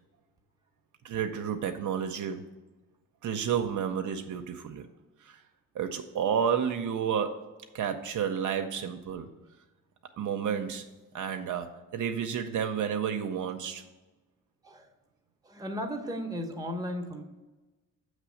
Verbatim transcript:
related to technology preserve memories beautifully. It's all you uh, capture live simple moments and uh, revisit them whenever you want. Another thing is online